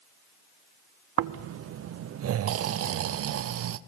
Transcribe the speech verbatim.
(no speech)